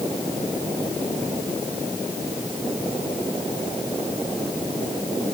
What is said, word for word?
(no speech)